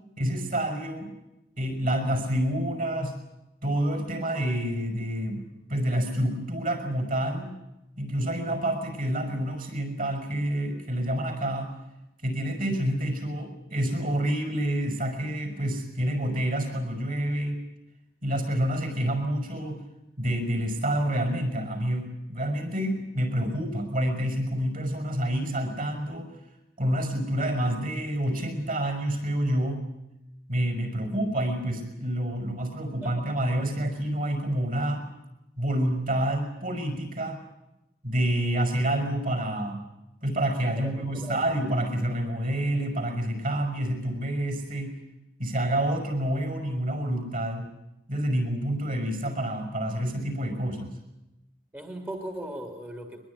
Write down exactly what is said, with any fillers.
ese estadio, eh, la- las tribunas, todo el tema de, de, pues de la estructura como tal, incluso hay una parte que es la tribuna occidental que, que le llaman acá, que tiene techo, ese techo es horrible, está que pues tiene goteras cuando llueve y las personas se quejan mucho de- del estado realmente. A mí realmente me preocupa, cuarenta y cinco mil personas ahí saltando con una estructura de más de ochenta años, creo yo, me, me preocupa y pues lo, lo más preocupante, Amadeo, es que aquí no hay como una voluntad política de hacer algo para, pues para que haya un nuevo estadio, para que se remodele, para que se cambie, se tumbe este y se haga otro. No veo ninguna voluntad desde ningún punto de vista para, para hacer este tipo de cosas. Es un poco lo que